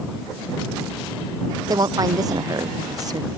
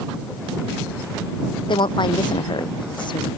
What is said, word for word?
They won't find this in a hurry. Sweet.